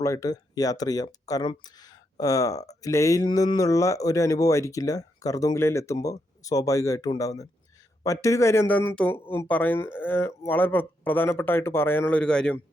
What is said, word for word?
ആയിട്ട് യാത്ര ചെയ്യാം. കാരണം ലേയിൽ നിന്നുള്ള ഒരു അനുഭവമായിരിക്കില്ല കർദുങ്കലയിൽ എത്തുമ്പോൾ സ്വാഭാവികമായിട്ടും ഉണ്ടാകുന്നത്. മറ്റൊരു കാര്യം എന്താണെന്ന് തോ പറയുന്ന വളരെ പ്രധാനപ്പെട്ടായിട്ട് പറയാനുള്ള ഒരു കാര്യം